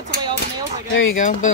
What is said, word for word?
Away all the nails, I guess. There you go. Boom.